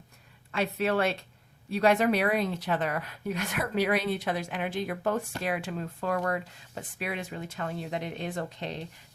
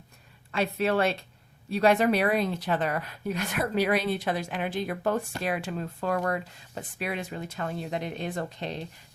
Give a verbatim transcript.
I feel like you guys are mirroring each other. You guys are mirroring each other's energy. You're both scared to move forward, but Spirit is really telling you that it is okay